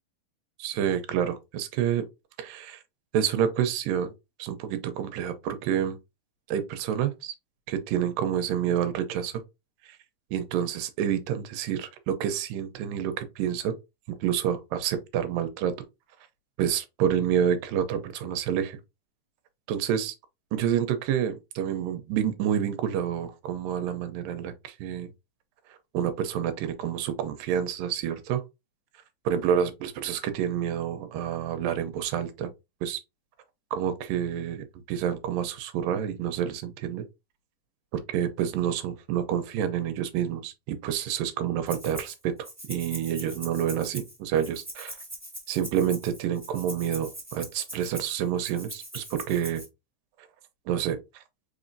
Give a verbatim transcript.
Sí, claro. Es que es una cuestión, es un poquito compleja porque hay personas que tienen como ese miedo al rechazo y entonces evitan decir lo que sienten y lo que piensan, incluso aceptar maltrato, pues por el miedo de que la otra persona se aleje. Entonces, yo siento que también mu- vin- muy vinculado como a la manera en la que una persona tiene como su confianza, ¿cierto? Por ejemplo, las, las personas que tienen miedo a hablar en voz alta, pues como que empiezan como a susurrar y no se les entiende, porque pues no son, no confían en ellos mismos y pues eso es como una falta de respeto y ellos no lo ven así, o sea, ellos simplemente tienen como miedo a expresar sus emociones, pues porque, no sé,